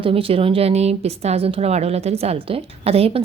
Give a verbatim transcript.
तुम्ही चिरोंजी आणि पिस्ता अजून थोडा वाढवला तरी चालतोय. आता हे पण